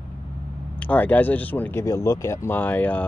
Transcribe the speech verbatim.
All right, guys, I just wanted to give you a look at my uh,